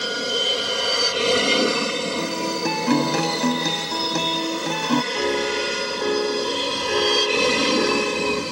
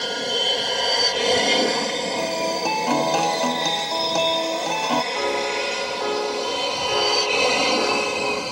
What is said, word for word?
(no speech)